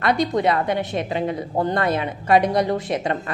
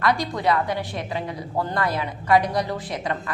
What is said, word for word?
അതിപുരാതന ക്ഷേത്രങ്ങളിൽ ഒന്നായാണ് കടുങ്ങല്ലൂർ ക്ഷേത്രം